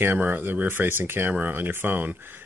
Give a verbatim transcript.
camera, the rear-facing camera on your phone,